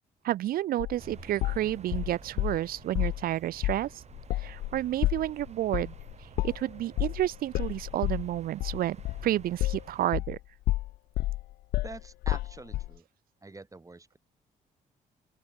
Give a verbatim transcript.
Have you noticed if your craving gets worse when you're tired or stressed? Or maybe when you're bored? It would be interesting to list all the moments when cravings hit harder. That's actually true. I get the worst